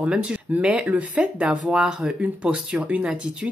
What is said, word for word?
au même sujet. Mais le fait d'avoir une posture, une attitude